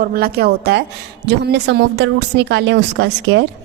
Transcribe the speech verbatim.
formula क्या होता है, जो हमने सम ऑफ द रूट्स निकाले हैं उसका स्क्वायर